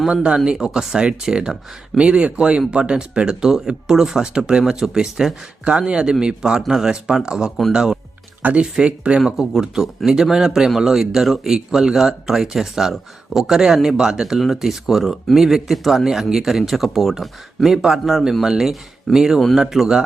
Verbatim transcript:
సంబంధాన్ని ఒక సైడ్ చేయడం. మీరు ఎక్కువ ఇంపార్టెన్స్ పెడుతూ ఎప్పుడు ఫస్ట్ ప్రేమ చూపిస్తే కానీ అది మీ పార్ట్నర్ రెస్పాండ్ అవ్వకుండా అది ఫేక్ ప్రేమకు గుర్తు. నిజమైన ప్రేమలో ఇద్దరు ఈక్వల్గా ట్రై చేస్తారు, ఒకరే అన్ని బాధ్యతలను తీసుకోరు. మీ వ్యక్తిత్వాన్ని అంగీకరించకపోవటం. మీ పార్ట్నర్ మిమ్మల్ని మీరు ఉన్నట్లుగా